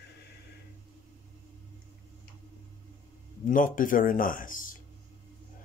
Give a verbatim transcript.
not be very nice.